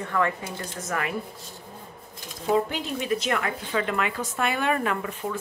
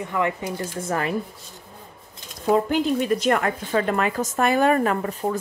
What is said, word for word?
How I paint this design. For painting with the gel, I prefer the Michael Styler number four